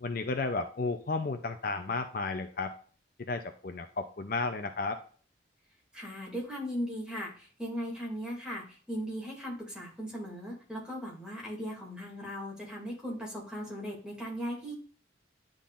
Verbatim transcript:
วันนี้ก็ได้แบบโอ้ข้อมูลต่างๆมากมายเลยครับที่ได้จากคุณน่ะขอบคุณมากเลยนะครับค่ะด้วยความยินดีค่ะยังไงทางเนี้ยค่ะยินดีให้คำปรึกษาคุณเสมอแล้วก็หวังว่าไอเดียของทางเราจะทำให้คุณประสบความสำเร็จในการย้ายที่